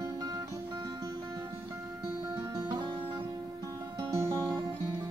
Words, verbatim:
(no speech)